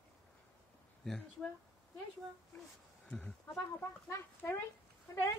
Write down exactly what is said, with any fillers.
Yeah. 来，小朋友，来，小朋友，好吧，好吧，来 ，Derry， 看 Derry。